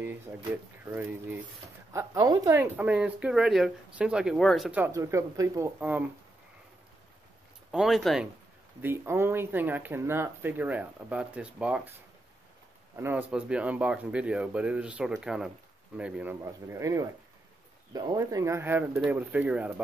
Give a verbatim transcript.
I get crazy. I, only thing, I mean, it's good radio. Seems like it works. I've talked to a couple of people. Um, only thing, the only thing I cannot figure out about this box, I know it's supposed to be an unboxing video, but it is just sort of kind of maybe an unboxing video. Anyway, the only thing I haven't been able to figure out about